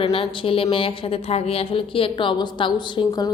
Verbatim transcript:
না, ছেলে মেয়ে একসাথে থাকে, আসলে কি একটা অবস্থা, উচ্ছৃঙ্খল